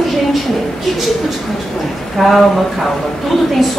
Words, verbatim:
Gentilmente. Que tipo de canto é? Calma, calma. Tudo tem sua